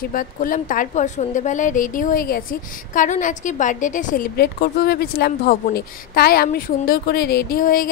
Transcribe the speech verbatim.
আশীর্বাদ করলাম। তারপর সন্ধেবেলায় রেডি হয়ে গেছি, কারণ আজকে বার্থডেটা সেলিব্রেট করবো ভেবেছিলাম ভবনে, তাই আমি সুন্দর করে রেডি হয়ে